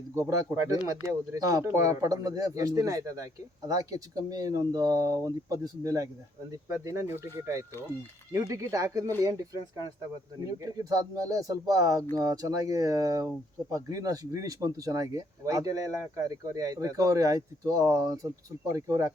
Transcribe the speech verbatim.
ಗೊಬ್ಬರ ಕೊಟ್ಟು ಮಧ್ಯೆ ಉದುರಿ ಪಡದ ಮಧ್ಯೆ ಎಷ್ಟು ದಿನ ಆಯ್ತು ಅದು ಹಾಕಿ? ಅದು ಹಾಕಿ ಹೆಚ್ಚು ಕಮ್ಮಿ ಒಂದು ಒಂದು ಇಪ್ಪತ್ತು ದಿವಸದ ಮೇಲೆ ಆಗಿದೆ. ಒಂದು ಇಪ್ಪತ್ತು ದಿನ ನ್ಯೂಟ್ರಿಕಿಟ್ ಆಯ್ತು. ನ್ಯೂಟ್ರಿಕಿಟ್ ಹಾಕಿದ್ಮೇಲೆ ಏನು ಡಿಫ್ರೆನ್ಸ್ ಕಾಣಿಸ್ತಾ ಬಂತು? ನ್ಯೂಟ್ರಿಕಿಟ್ಸ್ ಆದ್ಮೇಲೆ ಸ್ವಲ್ಪ ಚೆನ್ನಾಗಿ ಸ್ವಲ್ಪ ಗ್ರೀನಿಶ್ ಗ್ರೀನಿಶ್ ಬಂತು, ಚೆನ್ನಾಗಿ ವೈಟ್ ಎಲ್ಲ ರಿಕವರಿ ಆಯ್ತು ರಿಕವರಿ ಆಯ್ತಿತ್ತು ಸ್ವಲ್ಪ ಸ್ವಲ್ಪ ರಿಕವರಿ